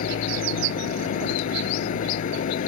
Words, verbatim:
(no speech)